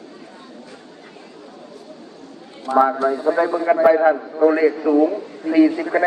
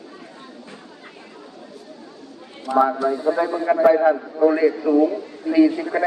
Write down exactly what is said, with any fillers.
มากหน่อยก็ได้เบิ่งกันไปท่านตัวเลขสูงสี่สิบคะแนน